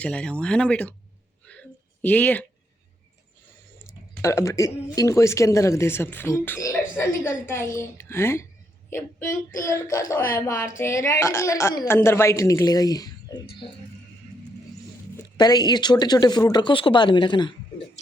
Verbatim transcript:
चला जाऊँगा, है ना बेटो, यही है। और अब इनको इसके अंदर रख दे सब फ्रूट। कलर से निकलता है ये, हैं? ये पिंक कलर का तो है बाहर से, रेड कलर का निकलता है। अंदर वाइट निकलेगा ये। पहले ये छोटे छोटे फ्रूट रखो, उसको बाद में रखना।